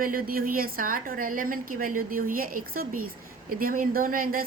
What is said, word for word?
Value दी हुई है साठ और एल एम एन की वैल्यू दी हुई है एक सौ बीस। यदि हम इन दोनों एंगल्स